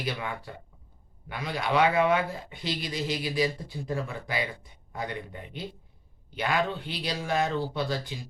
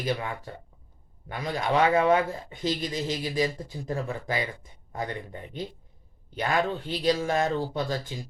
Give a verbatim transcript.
ಹೀಗೆ ಮಾತ್ರ ನಮಗೆ ಅವಾಗ ಅವಾಗ ಹೀಗಿದೆ ಹೀಗಿದೆ ಅಂತ ಚಿಂತನೆ ಬರ್ತಾ ಇರುತ್ತೆ. ಆದ್ದರಿಂದಾಗಿ ಯಾರು ಹೀಗೆಲ್ಲ ರೂಪದ ಚಿಂತನೆ